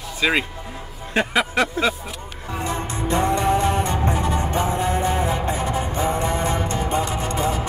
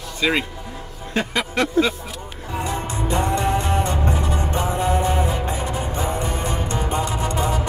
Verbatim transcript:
Siri.